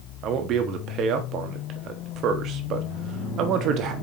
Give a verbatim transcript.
I won't be able to pay up on it at first, but I want her to